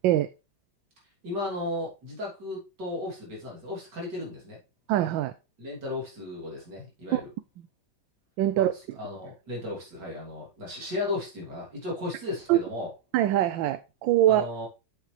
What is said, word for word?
ええ。今、あの、自宅とオフィス別なんです。オフィス借りてるんですね。はいはい。レンタルオフィスをですね、いわゆる。レンタルオフィス。あの、レンタルオフィス、はい、あの、シェアードオフィスっていうのかな。一応個室ですけども。はいはいはい。こうは。あの、